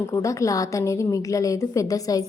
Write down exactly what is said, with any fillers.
కూడా క్లాత్ అనేది మిగలలేదు, పెద్ద సైజ్